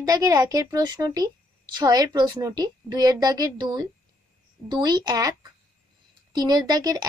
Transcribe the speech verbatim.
দাগের একের প্রশ্নটি, ছয়ের প্রশ্নটি, দুইয়ের দাগের দুই, দুই এক, তিনের দাগের